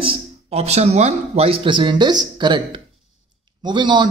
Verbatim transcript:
option one, vice president is correct. Moving on